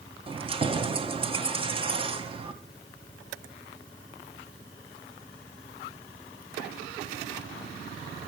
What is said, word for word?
(no speech)